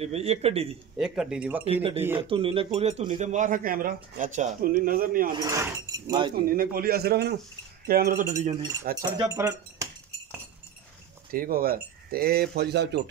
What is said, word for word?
एक गड्डी दी एक गड्डी दी वक्की निक्की है धुनी ने कोली धुनी ते बाहर है कैमरा अच्छा धुनी नजर नहीं आंदी मैं धुनी ने कोली सिर्फ ना कैमरा तो डरी जांदी अच्छा जब पर ठीक हो गया ते फौजी साहब झूठा